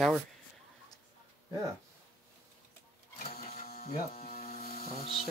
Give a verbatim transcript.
Tower? Yeah. Yep. Oh, shit.